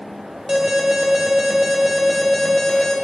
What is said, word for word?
(no speech)